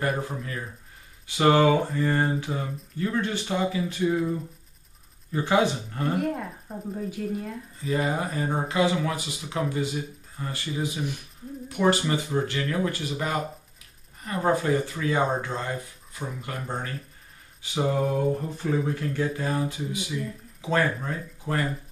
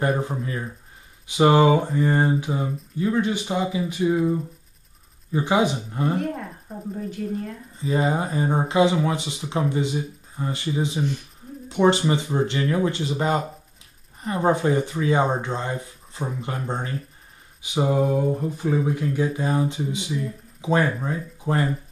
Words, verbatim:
better from here. So, and um, you were just talking to your cousin, huh? Yeah, from Virginia. Yeah, and her cousin wants us to come visit. Uh, she lives in Portsmouth, Virginia, which is about uh, roughly a three-hour drive from Glen Burnie. So hopefully we can get down to mm-hmm. see Gwen, right? Gwen.